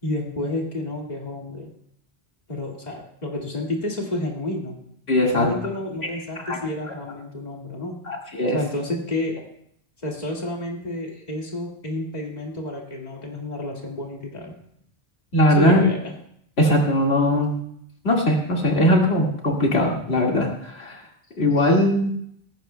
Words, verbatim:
Y después es que no, que es hombre. Pero, o sea, lo que tú sentiste, eso fue genuino. Sí, Tú realmente exacto. no, no pensaste si era realmente un hombre o no. O Así sea, es. entonces, ¿qué? O sea, esto es solamente eso es impedimento para que no tengas una relación bonita y tal. La Eso yo verdad, creo. exacto, no, no sé, no sé, es algo complicado, la verdad. Igual.